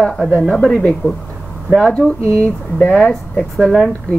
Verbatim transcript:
ಅದನ್ನು ಬರಿಬೇಕು. Raju is dash excellent